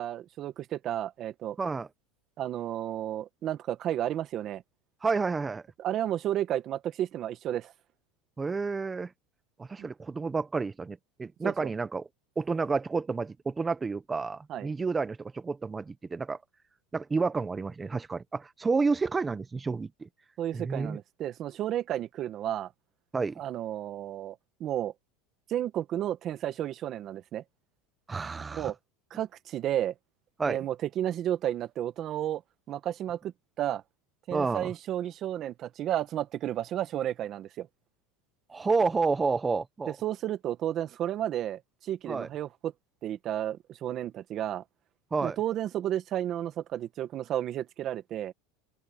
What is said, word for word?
所属してた、えっと、はい、あのー、なんとか会がありますよね。はいはいはいはい。あれはもう奨励会と全くシステムは一緒です。へえ。確かに子供ばっかりでしたね。中になんか大人がちょこっと混じって、大人というか、はい、にじゅう代の人がちょこっと混じってて、なんか、なんか違和感はありましたね、確かに。あ、そういう世界なんですね、将棋って。そういう世界なんです。で、その奨励会に来るのは、はい、あのー、もう全国の天才将棋少年なんですね。もう各地で、はい、えー、もう敵なし状態になって大人を任しまくった天才将棋少年たちが集まってくる場所が奨励会なんですよ。ほうほうほうほう。で、そうすると当然それまで地域で無敗を誇っていた少年たちが、はい、当然そこで才能の差とか実力の差を見せつけられて、